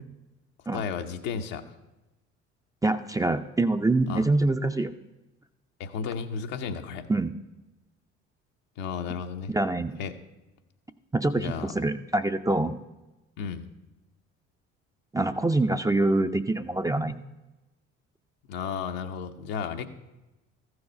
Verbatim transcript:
答えは自転車。いや、違う。え、もうめん、めちゃめちゃあ、難しいよ。え、本当に難しいんだ、これ。うん。ああ、なるほどね。じゃあね、え、まあ、ちょっとヒントじゃあ、する、あげると、うん。あの、個人が所有できるものではない。ああ、なるほど。じゃあ、あれ